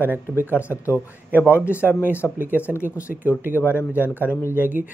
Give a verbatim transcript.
Connect भी कर सकते हो। अबाउट दिस ऐप में इस एप्लीकेशन की कुछ सिक्योरिटी के बारे में जानकारी मिल जाएगी।